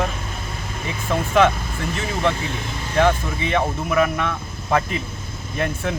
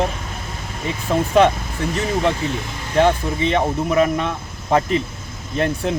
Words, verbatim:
एक संस्था संजीवनी उभा केली. त्या स्वर्गीय औदुंबराव पाटील यांचं